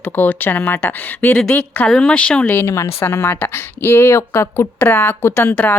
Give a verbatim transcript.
చెప్పుకోవచ్చు అనమాట. వీరిది కల్మషం లేని మనసు అనమాట. ఏ ఒక్క కుట్ర కుతంత్రాలు